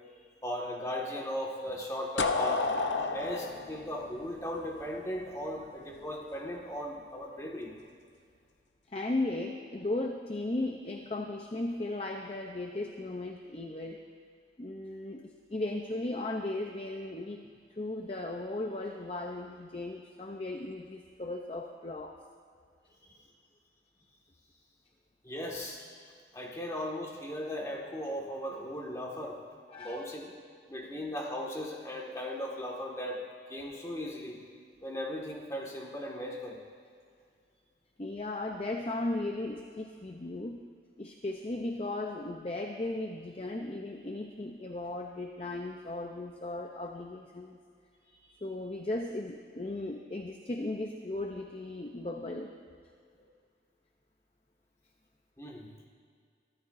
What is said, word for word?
or a guardian of a short term, as if the whole town depended on it was dependent on our bravery. And yet, those teeny accomplishments feel like the greatest moments ever. Mm, eventually, on days when we threw the whole world was jammed somewhere in these covers of blocks. Yes, I can almost hear the echo of our old laughter bouncing between the houses and kind of laughter that came so easily when everything felt simple and magical. Yeah, that sound really sticks with you, especially because back then we didn't even anything about deadlines or rules or obligations. So we just mm, existed in this pure little bubble. Hmm.